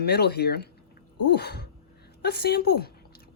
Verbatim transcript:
Middle here. Ooh, a sample.